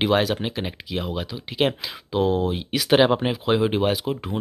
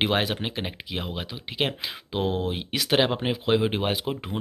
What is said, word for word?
Device अपने connect किया होगा। तो ठीक है, तो इस तरह आप अपने खोए हुए डिवाइस को ढूंढ